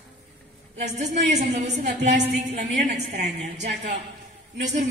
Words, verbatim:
Les dues noies amb la bossa de plàstic la miren estranya, ja que no és normal